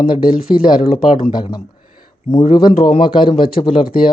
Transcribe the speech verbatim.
അന്ന് ഡൽഹിയിലെ അരുളപ്പാടുണ്ടാകണം. മുഴുവൻ റോമാക്കാരും വച്ച് പുലർത്തിയ